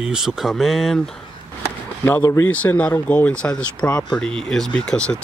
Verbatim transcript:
used to come in. Now the reason I don't go inside this property is because it's